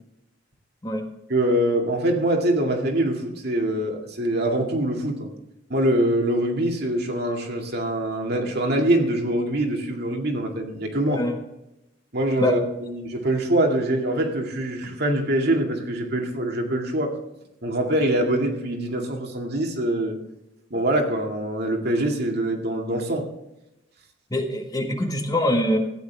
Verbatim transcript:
Oui. Que, en fait, moi, tu sais, dans ma famille, le foot, c'est euh, c'est avant tout le foot, hein. Moi, le, le rugby, c'est, je suis un, je, c'est un, je suis un alien de jouer au rugby et de suivre le rugby dans ma famille. Il n'y a que moi. Oui. Moi, je Bah, j'ai pas eu le choix. De, j'ai- en fait, je, suis je suis fan du P S G, mais parce que j'ai pas eu le choix. J'ai pas eu le choix. Mon grand-père, il est abonné depuis mille neuf cent soixante-dix. euh, bon, voilà, quoi. On- le P S G, c'est de- dans, dans le sang. mais é- écoute, justement, euh,